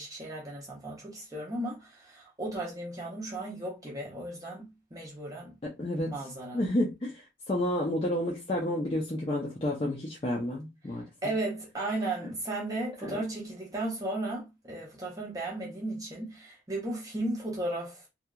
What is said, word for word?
şeyler denesem falan çok istiyorum ama o tarz bir imkanım şu an yok gibi. O yüzden mecburen E- Evet. manzara. Sana model olmak isterdim ama biliyorsun ki ben de fotoğraflarımı hiç beğenmem maalesef. Evet, aynen. Sen de fotoğraf Evet. çekildikten sonra e, fotoğraflarını beğenmediğin için ve bu film fotoğraf